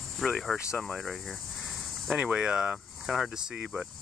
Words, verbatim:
Really harsh sunlight right here. Anyway, uh, kind of hard to see, but